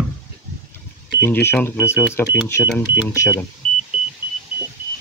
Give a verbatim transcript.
pięćdziesiąt, Wesołowska pięć siedem pięć siedem.